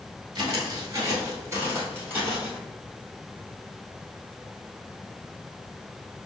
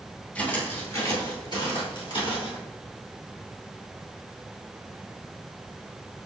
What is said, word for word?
(no speech)